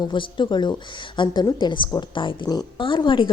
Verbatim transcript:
ವಸ್ತುಗಳು ಅಂತಲೂ ತಿಳಿಸ್ಕೊಡ್ತಾ ಇದ್ದೀನಿ. ಮಾರ್ವಾಡಿಗಳು